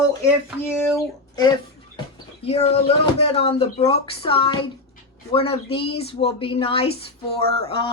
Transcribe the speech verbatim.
if you, if you're a little bit on the broke side, one of these will be nice for, um,